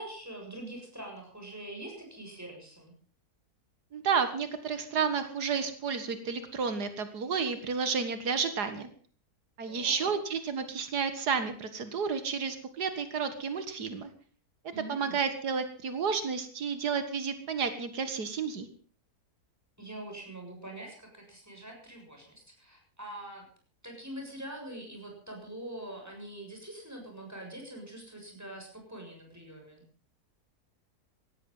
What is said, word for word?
Знаешь, в других странах уже есть такие сервисы? Да, в некоторых странах уже используют электронные табло и приложения для ожидания. А еще О, детям объясняют сами процедуры через буклеты и короткие мультфильмы. Это м, помогает сделать тревожность и делать визит понятнее для всей семьи. я очень могу понять, как это снижает тревожность. А такие материалы и вот табло, они действительно помогают детям чувствовать себя спокойнее на приеме?